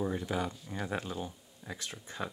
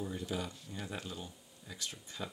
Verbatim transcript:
worried about, you know, that little extra cut